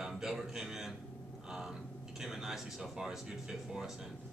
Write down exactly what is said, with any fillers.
Um, Delbert came in. Um, he came in nicely so far. He's a good fit for us, and